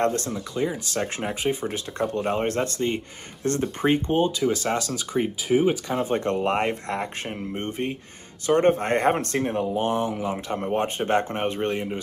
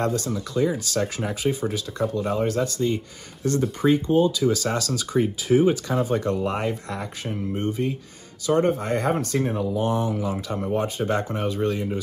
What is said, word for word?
have this in the clearance section actually for just a couple of dollars. That's the, this is the prequel to Assassin's Creed two. It's kind of like a live action movie, sort of. I haven't seen it in a long, long time. I watched it back when I was really into